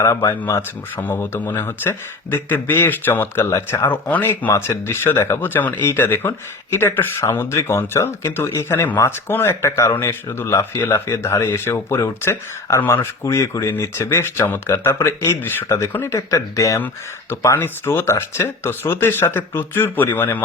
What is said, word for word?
কারাবাই মাছ সম্ভবত মনে হচ্ছে, দেখতে বেশ চমৎকার লাগছে। আরো অনেক মাছের দৃশ্য দেখাবো, যেমন এইটা দেখুন, এটা একটা সামুদ্রিক অঞ্চল, কিন্তু এখানে মাছ কোনো একটা কারণে শুধু লাফিয়ে লাফিয়ে ধারে এসে উপরে উঠছে আর মানুষ কুড়িয়ে কুড়িয়ে নিচ্ছে, বেশ চমৎকার। তারপরে এই দৃশ্যটা দেখুন, এটা একটা ড্যাম, তো পানির স্রোত আসছে, তো স্রোতের সাথে প্রচুর পরিমাণে